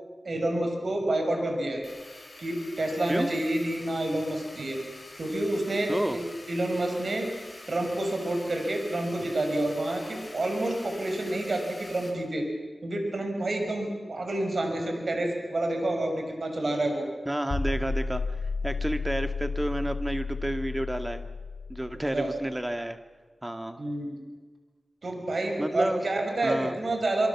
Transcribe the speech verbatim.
Elon Musk को boycott कर दिया है कि टेस्ला हमें चाहिए नहीं, ना एलोन मस्क चाहिए, क्योंकि तो उसने एलोन मस्क ने ट्रम्प को सपोर्ट करके ट्रम्प को जिता दिया। और वहाँ की ऑलमोस्ट पॉपुलेशन नहीं चाहती कि ट्रम्प जीते, क्योंकि ट्रम्प भाई एकदम पागल इंसान है। जैसे टैरिफ वाला देखा होगा आपने कितना चला रहा है वो। हाँ हाँ देखा देखा एक्चुअली टैरिफ पे तो मैंने अपना यूट्यूब पे भी वीडियो डाला है, जो टैरिफ उसने लगाया है। हाँ तो भाई मतलब क्या है पता है, इतना ज्यादा